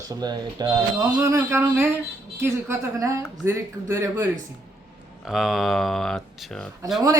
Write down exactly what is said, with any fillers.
আসলে এটা রমজানের কারণে কিছু কথা না জেরে ধরে পড়েছি। আচ্ছা আচ্ছা।